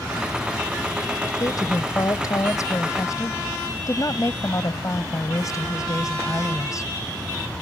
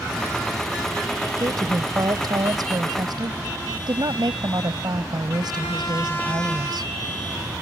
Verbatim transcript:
Appeared to give five talents for a custom, did not make the mother fat by wasting his days in idleness.